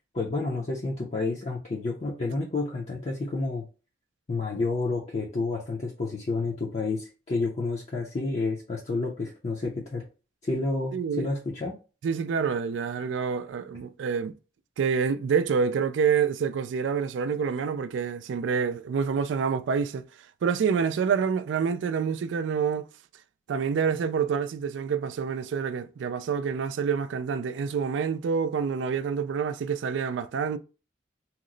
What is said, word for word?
Pues bueno, no sé si en tu país, aunque yo creo que el único cantante así como mayor o que tuvo bastante exposición en tu país que yo conozca así es Pastor López, no sé qué tal. ¿Sí lo, sí lo has escuchado? Sí, sí, claro, eh, ya es algo eh, eh, que de hecho eh, creo que se considera venezolano y colombiano porque siempre es muy famoso en ambos países. Pero sí, en Venezuela real- realmente la música no, también debe ser por toda la situación que pasó en Venezuela, que, que ha pasado que no han salido más cantantes. En su momento, cuando no había tanto problema, sí que salían bastante.